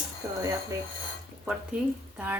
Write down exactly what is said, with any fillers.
તો આપણે ઉપરથી ધાણા